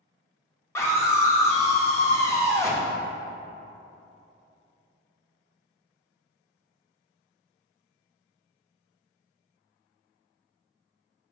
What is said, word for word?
(no speech)